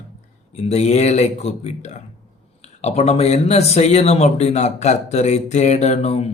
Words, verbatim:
இந்த ஏழை கூப்பிட்டான். அப்ப நம்ம என்ன செய்யணும் அப்படின்னா, கர்த்தரை தேடணும்.